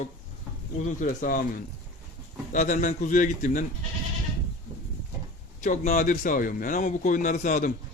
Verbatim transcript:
Çok uzun süre sağamıyorum. Zaten ben kuzuya gittiğimden çok nadir sağıyorum yani, ama bu koyunları sağdım.